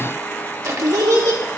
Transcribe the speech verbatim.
Delete